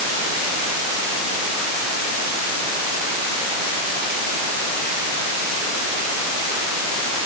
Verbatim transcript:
(no speech)